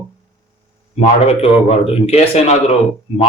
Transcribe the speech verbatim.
ಮಾಡಲಿಕ್ಕೆ ಹೋಗಬಾರ್ದು. In case ಏನಾದರೂ